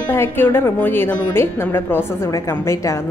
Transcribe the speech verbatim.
Pack ഇവിടെ remove ചെയ്യുന്നതോടുകൂടി നമ്മുടെ process ഇവിടെ കംപ്ലീറ്റ് ആകുന്നു.